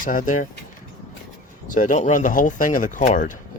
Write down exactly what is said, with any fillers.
side there. So I don't run the whole thing of the card.